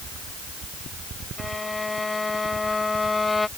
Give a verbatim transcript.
(no speech)